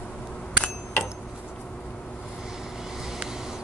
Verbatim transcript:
(no speech)